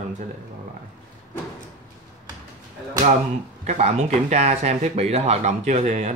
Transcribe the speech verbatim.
Mình sẽ để vào lại. Rồi các bạn muốn kiểm tra xem thiết bị đã hoạt động chưa thì